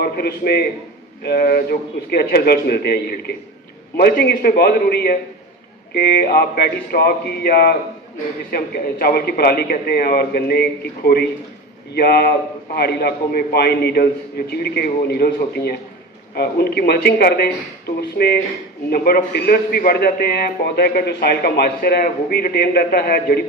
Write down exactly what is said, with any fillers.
और फिर उसमें जो उसके अच्छे रिजल्ट्स मिलते हैं यील्ड के। मल्चिंग इसमें बहुत ज़रूरी है कि आप पैडी स्टॉक की या जिसे हम चावल की पराली कहते हैं और गन्ने की खोरी या पहाड़ी इलाकों में पाइन नीडल्स जो चीड़ के वो नीडल्स होती हैं उनकी मल्चिंग कर दें तो उसमें नंबर ऑफ़ टिलर्स भी बढ़ जाते हैं, पौधे का जो साइल का मॉइस्चर है वो भी रिटेन रहता है, जड़ी